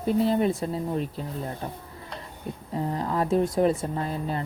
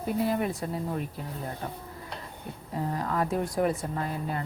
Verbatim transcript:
പിന്നെ ഞാൻ വെളിച്ചെണ്ണ ഒന്നും ഒഴിക്കണില്ല കേട്ടോ. ആദ്യം ഒഴിച്ച വെളിച്ചെണ്ണ തന്നെയാണ്